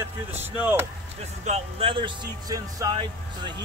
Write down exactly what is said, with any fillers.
Through the snow. This has got leather seats inside so the heat